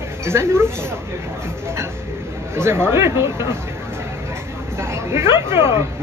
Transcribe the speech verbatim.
Is that noodles? Is it hard? I don't know.